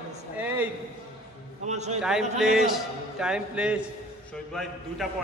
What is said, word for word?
Eight. Time please. Time please. So, duta